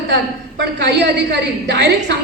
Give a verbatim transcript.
पण काही अधिकारी डायरेक्ट